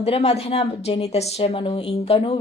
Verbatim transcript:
సముద్రమథన జనిత శ్రమను ఇంకనూ